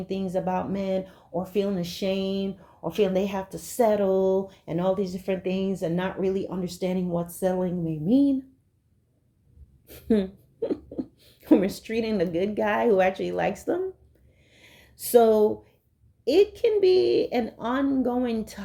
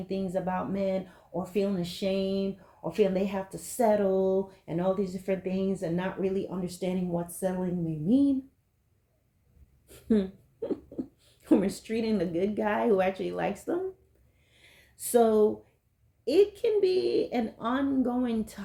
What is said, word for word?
things about men, or feeling ashamed, or feeling they have to settle, and all these different things, and not really understanding what settling may mean. Or mistreating the good guy who actually likes them. So it can be an ongoing